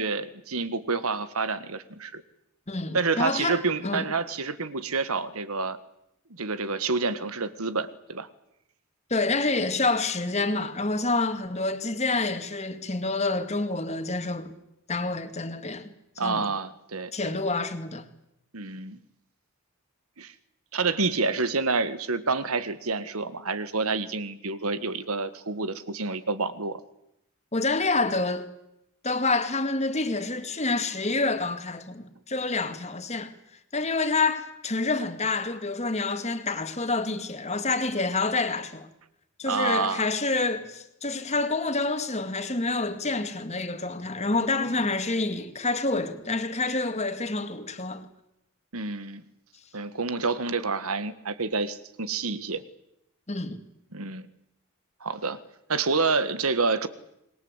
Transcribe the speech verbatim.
进一步规划和发展的一个城市。嗯，但是它其实并，但是它其实并不缺少这个这个这个修建城市的资本，对吧？对，但是也需要时间嘛。然后像很多基建也是挺多的中国的建设单位在那边啊，对，铁路啊什么的。嗯，它的地铁是现在是刚开始建设吗？还是说它已经比如说有一个初步的雏形，有一个网络？我在利雅得的话，他们的地铁是去年十一月刚开通的，只有两条线。但是因为它城市很大，就比如说你要先打车到地铁，然后下地铁还要再打车，就是还是、啊、就是它的公共交通系统还是没有建成的一个状态。然后大部分还是以开车为主，但是开车又会非常堵车。嗯，对，公共交通这块还还可以再更细一些。嗯嗯，好的。那除了这个